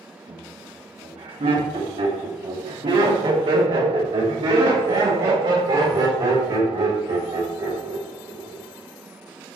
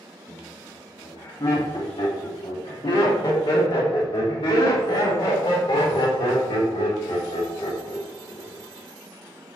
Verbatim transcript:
(no speech)